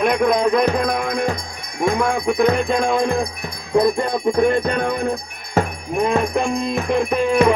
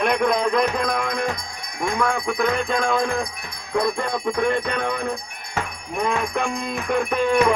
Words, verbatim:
अलग राजाच्या नावानं, भीमा पुतळ्याच्या नावानं, करत्या पुतळ्याच्या नावानं मोकम करते.